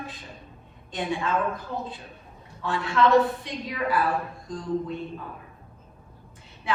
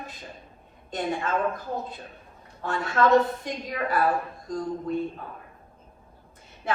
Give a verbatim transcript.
in our culture on how to figure out who we are.